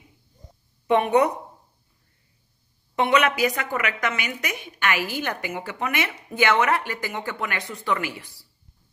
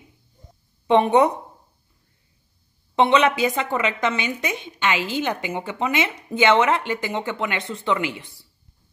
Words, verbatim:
pongo, pongo la pieza correctamente, ahí la tengo que poner y ahora le tengo que poner sus tornillos.